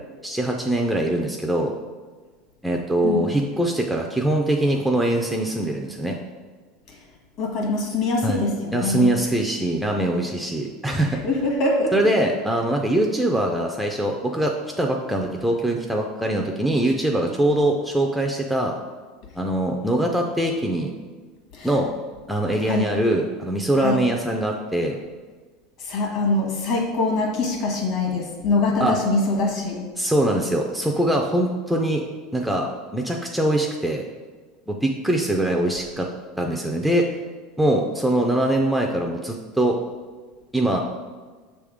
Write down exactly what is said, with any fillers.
なな、はちねんぐらいいるんですけど、えっと、うん。引っ越してから基本的にこの沿線に住んでるんですよね。わかります。住みやすいですよはい。住みやね。すいし、ラーメン美味しいし。それで、あの、なんか YouTuber が最初、僕が来たばっかの時、東京に来たばっかりの時に YouTuber がちょうど紹介してた、あの、野方って駅に、の、あのエリアにあはい。る、あの、味噌ラーメン屋はい。さんがあって、さ、あの、最高な気しかしないです。野方だし、味あ、噌だし。そうなんですよ。そこが本当になんかめちゃくちゃ美味しくて、もうびっくりするぐらい美味しかったんですよね。で、もうそのななねんまえからもずっと今、